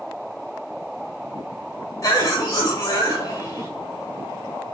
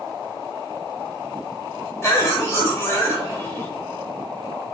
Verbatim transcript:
(no speech)